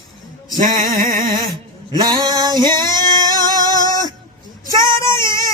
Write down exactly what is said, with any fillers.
사랑해